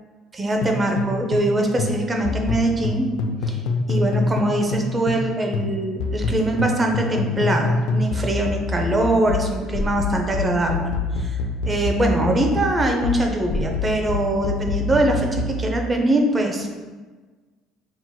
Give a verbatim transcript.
Fíjate, Marco, yo vivo específicamente en Medellín y bueno, como dices tú, el, el- el clima es bastante templado, ni frío ni calor, es un clima bastante agradable. Eh, bueno, ahorita hay mucha lluvia, pero dependiendo de la fecha que quieras venir, pues